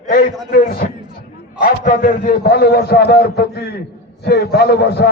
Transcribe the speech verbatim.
এই আপনাদের যে ভালোবাসা আমার প্রতি সেই ভালোবাসা